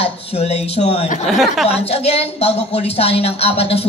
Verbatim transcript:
Congratulations! Once again, bago ko lisanin ang apat na